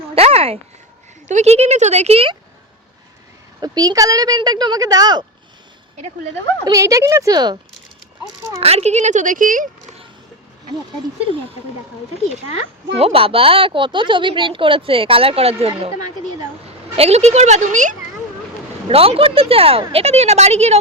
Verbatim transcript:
তাই তুমি কি কিনেছো দেখি? পিঙ্ক কালারের পেনটা একটু আমাকে দাও। এটা খুলে দেবো? তুমি এইটা কিনেছো? আর কি কিনেছো দেখি? আমি একটা দিচ্ছি, তুমি একটা করে দেখাও। এটা কি? এটা ও বাবা, কত ছবি প্রিন্ট করেছে কালার করার জন্য। এটা মাকে দিয়ে দাও। এগুলো কি করবা তুমি? রং করতে চাও? এটা দিয়ে না, বাড়ি গিয়ে